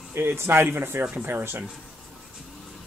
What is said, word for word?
It's not even a fair comparison.